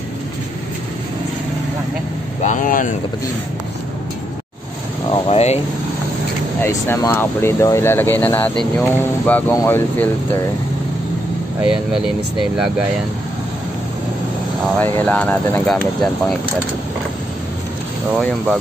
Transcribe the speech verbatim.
Bangon kapatid. Okay. Ayos na mga kapulido. Ilalagay na natin yung bagong oil filter. Ayan, malinis na yung lagayan. Okay, kailangan natin ng gamit dyan pang ikat. So yung bago